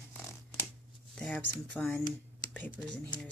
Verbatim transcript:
to have some fun papers in here.